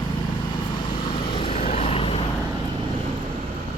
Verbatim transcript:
(no speech)